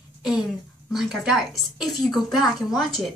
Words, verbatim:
in Minecraft Diaries. If you go back and watch it,